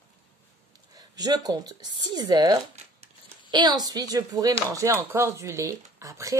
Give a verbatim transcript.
Je compte six heures et ensuite je pourrai manger encore du lait après